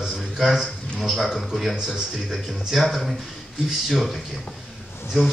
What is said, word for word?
Развлекать, нужна конкуренция с три дэ кинотеатрами. И все-таки дело